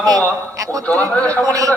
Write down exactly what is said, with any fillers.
একত্রিত করে